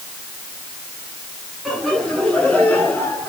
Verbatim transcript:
(no speech)